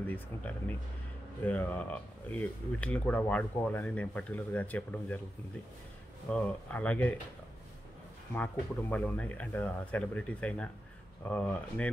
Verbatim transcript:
తీసుకుంటారని వీటిని కూడా వాడుకోవాలని నేను పర్టికులర్గా చెప్పడం జరుగుతుంది. అలాగే మాకు కుటుంబాలు ఉన్నాయి అండ్ సెలబ్రిటీస్ అయినా నేను